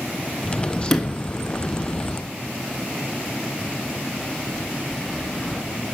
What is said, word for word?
(no speech)